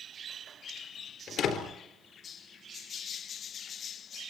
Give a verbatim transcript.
(no speech)